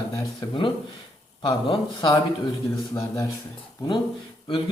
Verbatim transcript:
dersi bunu. Pardon, sabit özgül ısılar dersi. Bunun özgül